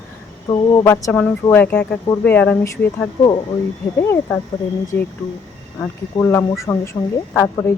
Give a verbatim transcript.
তো ও বাচ্চা মানুষ, ও একা একা করবে আর আমি শুয়ে থাকবো, ওই ভেবে তারপরে নিজে একটু আর কি করলাম ওর সঙ্গে সঙ্গে। তারপরে